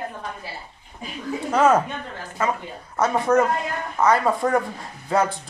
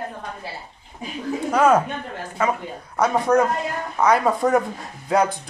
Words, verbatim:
Ah, I'm, I'm afraid of. I'm afraid of that.